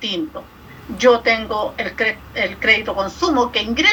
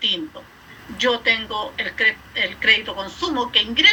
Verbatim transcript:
distinto. Yo tengo el, cre el crédito consumo que ingresa